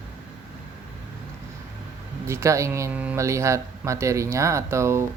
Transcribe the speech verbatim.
Jika ingin melihat materinya atau